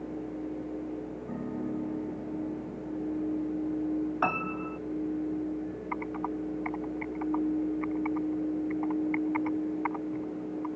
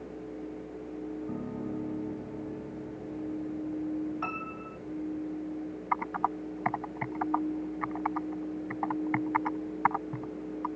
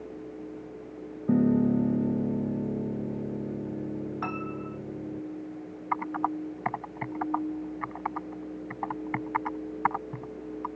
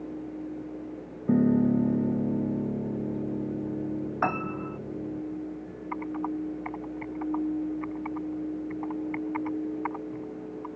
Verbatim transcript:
(no speech)